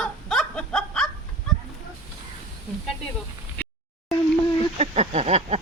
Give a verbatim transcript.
cut ചെയ്തോ